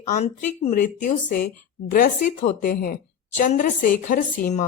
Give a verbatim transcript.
आंतरिक मृत्यु से ग्रसित होते हैं। चंद्रशेखर सीमा।